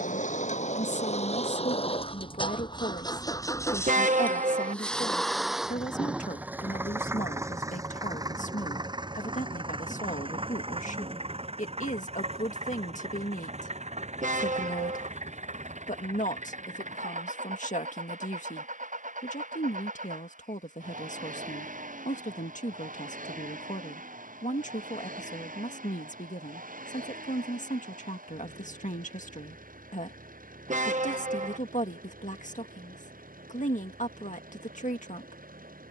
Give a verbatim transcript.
and sang most sweetly in the bridal chorus than she had ever sung before. There was no turf, and the loose mold was baked hard and smooth, evidently by the sole of a boot or shoe. "It is a good thing to be neat," said the Lord, "but not if it comes from shirking a duty." Rejecting many tales told of the Headless Horseman, most of them too grotesque to be recorded, one truthful episode must needs be given, since it forms an essential chapter of this strange history. A, a dusty little body with black stockings, clinging upright to the tree trunk,